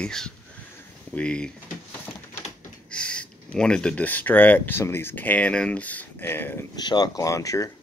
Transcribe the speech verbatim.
We wanted to distract some of these cannons and shock launcher.